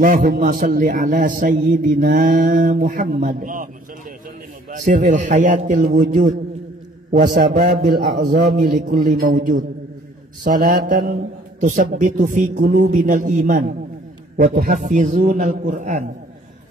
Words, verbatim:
Allahumma salli ala sayyidina Muhammad sirril hayatil wujud wa sababil a'zami likulli mawjud salatan tusabbitu fi qulubinal iman wa tuhaffizunal Qur'an